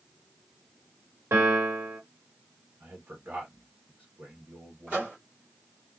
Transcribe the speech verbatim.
I had forgotten, exclaimed the old woman.